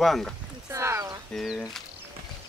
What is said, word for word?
Panga. Sawa. Eh.